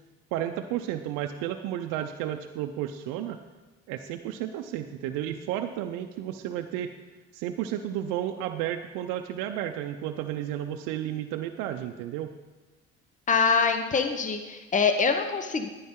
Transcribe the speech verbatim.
quarenta por cento, mas pela comodidade que ela te proporciona, é cem por cento aceito, entendeu? E fora também que você vai ter cem por cento do vão aberto quando ela estiver aberta, enquanto a veneziana você limita metade, entendeu? Ah, entendi. É, eu não consigo.